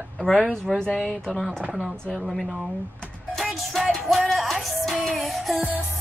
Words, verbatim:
Rose, Rose, don't know how to pronounce it, let me know.